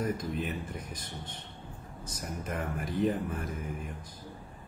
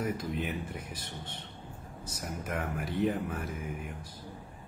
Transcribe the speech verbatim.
de tu vientre, Jesús, Santa María, Madre de Dios,